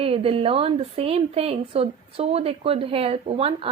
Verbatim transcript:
they learn the same thing, so so they could help one